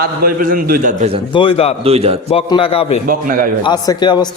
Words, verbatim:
দাঁত বয়স পর্যন্ত দুই দাঁত ভাইজান, দুই দাঁত দুই দাঁত বকনা গাবে বকনা গাবে আছে কি অবস্থা?